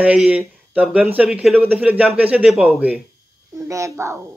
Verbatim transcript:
है ये, तो आप गन से भी खेलोगे तो फिर एग्जाम कैसे दे पाओगे? दे पाओ